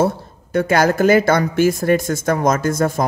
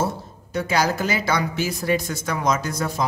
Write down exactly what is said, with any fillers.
To calculate on piece rate system, what is the formula?